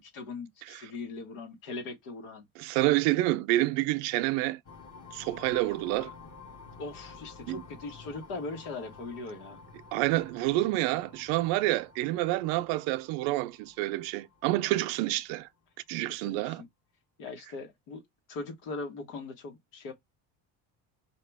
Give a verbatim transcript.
kitabın sihirle vuran, kelebekle vuran. Sana bir şey değil mi? Benim bir gün çeneme sopayla vurdular. Of işte çok kötü. Çocuklar böyle şeyler yapabiliyor ya. Aynen, vurulur mu ya? Şu an var ya, elime ver ne yaparsa yapsın vuramam kimse öyle bir şey. Ama çocuksun işte. Küçücüksün daha. Ya işte bu çocuklara bu konuda çok şey yap